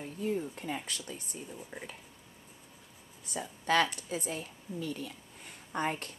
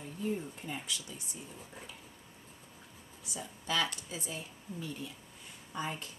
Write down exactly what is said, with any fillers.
you can actually see the word. So that is a median. I